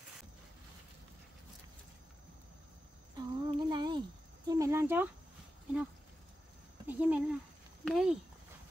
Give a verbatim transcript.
Ồ, bên này. Chứ mẹ lên cho. Bên đâu? Để cho mẹ lên. Đi.